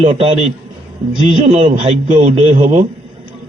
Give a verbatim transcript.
লটাৰীত যিজনৰ ভাগ্য উদয় হ'ব